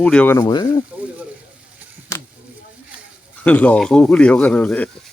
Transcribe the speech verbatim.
คู่เดียวกันเหมือนหล่อคู่เดียวกันเลย